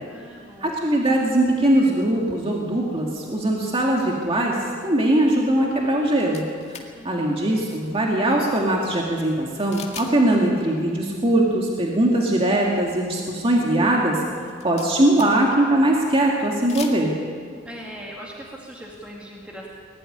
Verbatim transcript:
Atividades em pequenos grupos ou duplas, usando salas virtuais, também ajudam a quebrar o gelo. Além disso, variar os formatos de apresentação, alternando entre vídeos curtos, perguntas diretas e discussões guiadas, pode estimular quem está mais quieto a se envolver. É, eu acho que essas sugestões de interação